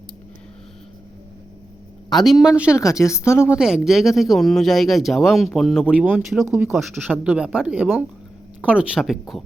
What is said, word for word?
আদিম মানুষের কাছে স্থলপথে এক জায়গা থেকে অন্য জায়গায় যাওয়া এবং পণ্য পরিবহন ছিল খুবই কষ্টসাধ্য ব্যাপার এবং খরচ সাপেক্ষ।